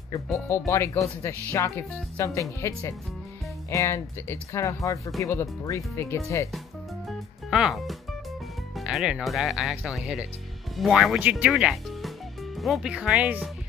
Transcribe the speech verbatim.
your bo whole body goes into shock if something hits it. And it's kind of hard for people to breathe if it gets hit. Oh. I didn't know that. I accidentally hit it. Why would you do that? Well, because